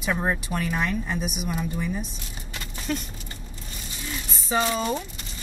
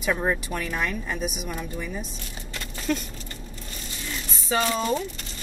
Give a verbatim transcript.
September twenty-ninth, and this is when I'm doing this. So